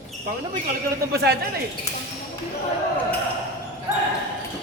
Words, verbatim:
Panginoon, may kalat-kalat ng basa dyan eh.